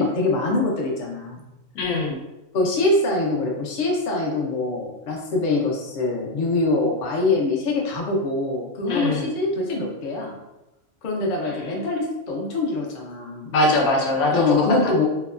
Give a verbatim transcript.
되게 많은 것들이 있잖아. 음. 그 씨에스아이도 그랬고 씨에스아이도 뭐 라스베이거스, 뉴욕, 마이애미 세 개 다 보고 그거 음. 시즌이 도대체 몇 개야? 그런데다가 이제 멘탈리스트도 엄청 길었잖아. 맞아 맞아 나도 어, 그거 봤다. 뭐